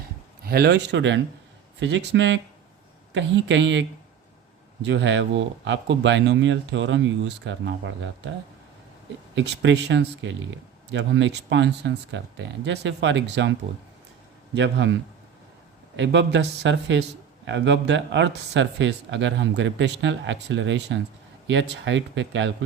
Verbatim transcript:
Hello student, physics में कहीं कहीं एक जो है वो आपको बाइनोमियल थ्योरम यूज़ करना पड़ जाता है एक्सप्रेशंस के लिए, जब हम एक्सपांशंस करते हैं। जैसे फॉर एग्जांपल, जब हम above the surface above the earth surface अगर हम ग्रेविटेशनल एक्सेलरेशन एच हाइट पे कैलकुलेट